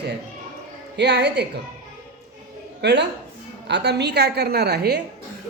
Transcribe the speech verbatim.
हे आहेत एकक. कळलं? आता मी काय करणार आहे,